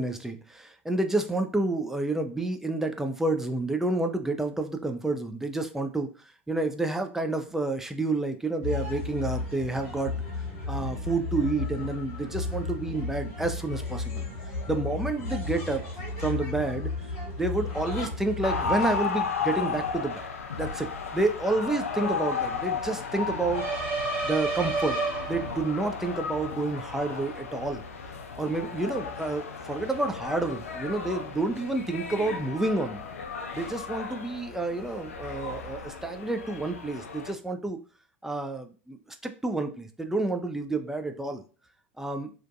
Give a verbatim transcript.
next day, and they just want to uh, you know be in that comfort zone. They don't want to get out of the comfort zone. They just want to, you know if they have kind of a schedule, like, you know they are waking up, they have got uh, food to eat, and then they just want to be in bed as soon as possible. The moment they get up from the bed, they would always think like, when I will be getting back to the bed. That's it. They always think about that. They just think about the comfort. They do not think about going hard way at all. Or maybe, you know uh, forget about hard way. You know they don't even think about moving on. They just want to be, uh, you know uh, uh, stagnant to one place. They just want to uh, stick to one place. They don't want to leave their bed at all. um,